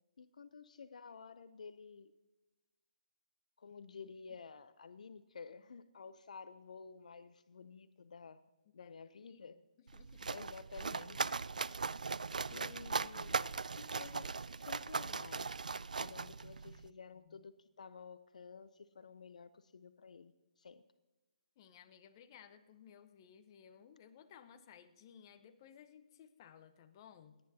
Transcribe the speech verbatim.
E quando chegar a hora dele, como diria a Lineker, alçar o voo mais bonito da da minha Deve vida vir. exatamente. E e por que mais, além que vocês fizeram tudo o que estava ao alcance e foram o melhor possível para ele, sempre? Sim, amiga, obrigada por me ouvir, viu? Eu vou dar uma saidinha e depois a gente se fala, tá bom?